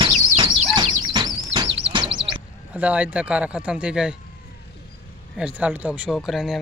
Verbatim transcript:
अदा अज दा कार खत्म थी गए रिजल्ट तो शो करें